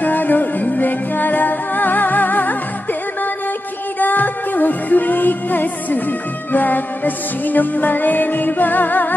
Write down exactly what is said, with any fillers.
の上から手招きだけを繰り返す私の前には